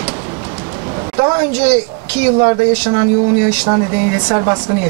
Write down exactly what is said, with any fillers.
Daha önceki yıllarda yaşanan yoğun yağışlar nedeniyle sel baskını yaşanıyor.